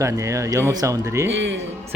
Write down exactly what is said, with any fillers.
아니에요, 영업사원들이. 네.